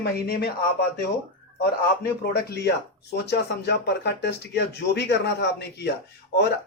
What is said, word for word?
महीने में आप आते हो और आपने प्रोडक्ट लिया, सोचा समझा परखा टेस्ट किया, जो भी करना था आपने किया, और